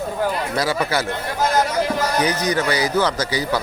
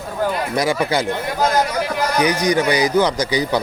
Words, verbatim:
మిరపకాయలు కేజీ ఇరవై ఐదు, అర్ధ కేజీ